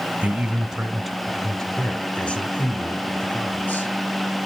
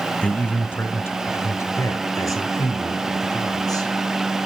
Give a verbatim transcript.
They even threatened to put him to death as an evil of the gods.